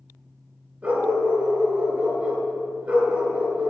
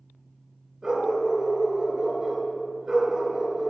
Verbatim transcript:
(no speech)